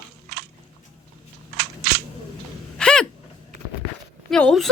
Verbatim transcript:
핵! 야, 없어.